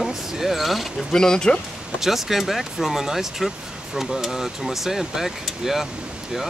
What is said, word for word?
Yeah. You've been on a trip? I just came back from a nice trip from uh, to Marseille and back. Yeah, yeah.